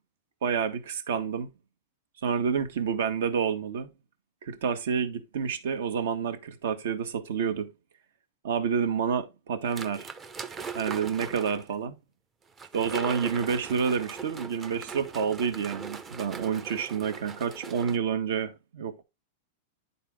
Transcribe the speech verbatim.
Bayağı bir kıskandım. Sonra dedim ki bu bende de olmalı. Kırtasiye'ye gittim işte. O zamanlar kırtasiyede satılıyordu. Abi dedim bana paten ver. Yani dedim ne kadar falan. İşte o zaman yirmi beş lira demiştim. yirmi beş lira pahalıydı yani. Ben on üç yaşındayken kaç on yıl önce yok